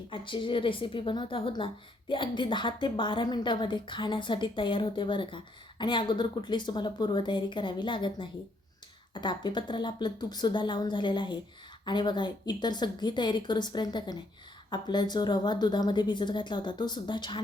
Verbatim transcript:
आजची जी रेसिपी बनवत आहोत ना ती अगदी दहा ते बारा मिनटामध्ये खाण्यासाठी तयार होते बरं का. आणि अगोदर कुठलीच तुम्हाला पूर्वतयारी करावी लागत नाही. आता आप्पेपत्राला आपलं तूपसुद्धा लावून झालेलं आहे. आणि बघा इतर सगळी तयारी करूसपर्यंत का नाही आपला जो रवा दुधामध्ये भिजत घातला होता तो सुद्धा छान